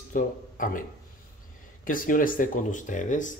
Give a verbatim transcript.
Amén. Que el Señor esté con ustedes.